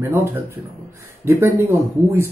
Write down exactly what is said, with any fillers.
may not help, you know, depending on who is